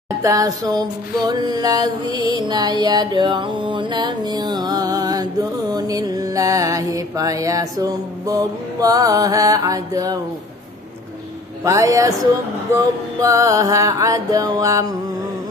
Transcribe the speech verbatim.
tasubul ladzina yad'una min dunillahi fayasubbullaha adaw fayasubbullaha adawam